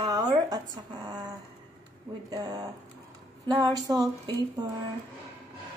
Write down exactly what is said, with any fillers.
flour at saka with the flour, salt, paper.